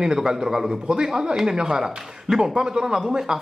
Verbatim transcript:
Είναι το καλύτερο καλώδιο που έχω δει, αλλά είναι μια χαρά. Λοιπόν, πάμε τώρα να δούμε